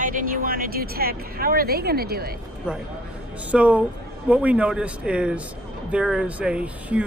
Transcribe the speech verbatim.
and you want to do tech, how are they going to do it? Right. So what we noticed is there is a huge